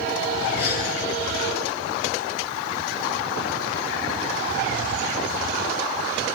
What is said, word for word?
(no speech)